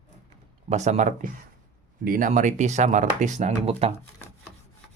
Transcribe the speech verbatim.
Basta Martis. Di na Maritis ha, Martis na ang ibutang.